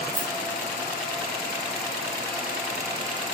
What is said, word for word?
(no speech)